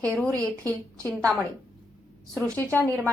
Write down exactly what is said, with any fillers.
थेरूर येथील चिंतामणी. सृष्टीच्या निर्माण